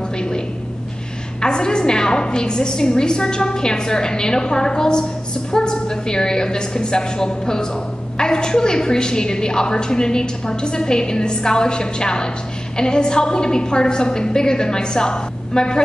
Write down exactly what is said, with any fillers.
completely. As it is now, the existing research on cancer and nanoparticles supports the theory of this conceptual proposal. I have truly appreciated the opportunity to participate in this scholarship challenge, and it has helped me to be part of something bigger than myself. My